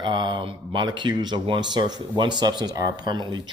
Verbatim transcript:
um, molecules of one surface, one substance are permanently